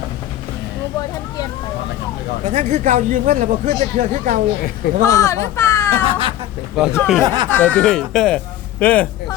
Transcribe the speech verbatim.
มูบอยท่านเปลี่ยนไปแต่ท่านคือเก่ายืมเงินแล้วบ่ขึ้นจะเครือคือเก่าเลยพ่อหรือเปล่าพ่อจุ้ยพ่อจุ้ยเออ